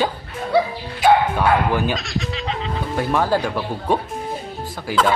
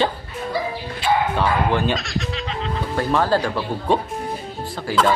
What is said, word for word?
Kawa niya. Pagpahimala, darba ko. Sa kay